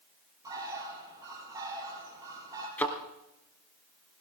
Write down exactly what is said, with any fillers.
(no speech)